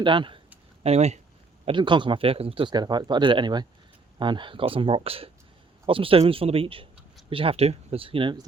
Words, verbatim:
Down. Anyway, I didn't conquer my fear because I'm still scared of heights, but I did it anyway. And got some rocks. Got some stones from the beach, which you have to, because, you know, it's